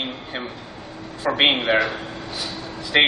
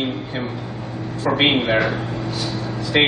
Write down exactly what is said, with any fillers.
him for being there. Stay